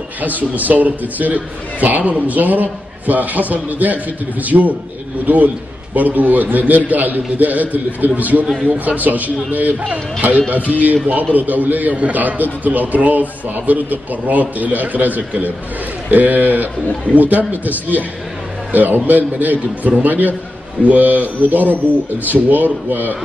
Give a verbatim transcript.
حسوا ان الثوره بتتسرق فعملوا مظاهره، فحصل نداء في التلفزيون انه دول برضو نرجع للنداءات اللي في التلفزيون ان يوم خمسة وعشرين يناير هيبقى فيه مؤامره دوليه متعدده الاطراف عابره القارات الى اخر هذا الكلام. آه وتم تسليح عمال مناجم في رومانيا وضربوا الثوار و